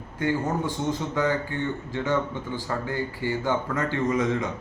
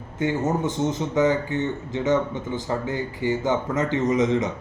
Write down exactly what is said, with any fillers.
ਤੇ ਹੁਣ ਮਹਿਸੂਸ ਹੁੰਦਾ ਹੈ ਕਿ ਜਿਹੜਾ ਮਤਲਬ ਸਾਡੇ ਖੇਤ ਦਾ ਆਪਣਾ ਟਿਊਬਵੈੱਲ ਹੈ ਜਿਹੜਾ